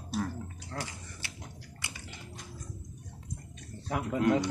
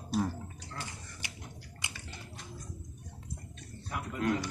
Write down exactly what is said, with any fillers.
ช่างเป็น